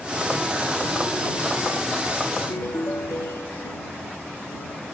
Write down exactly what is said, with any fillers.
(no speech)